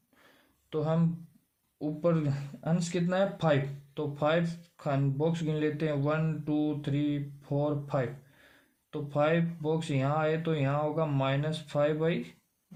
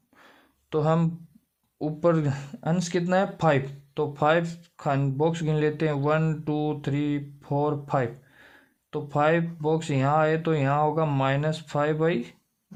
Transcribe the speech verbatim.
तो हम ऊपर अंश कितना है फाइव, तो फाइव खान बॉक्स गिन लेते हैं, one two three four five. तो फाइव बॉक्स यहाँ आए तो यहाँ होगा माइनस फाइव बाई